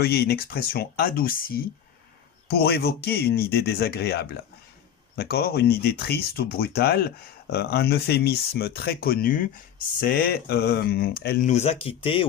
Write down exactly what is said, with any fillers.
employer une expression adoucie pour évoquer une idée désagréable. D'accord ? Une idée triste ou brutale. Euh, un euphémisme très connu, c'est euh, « elle nous a quittés »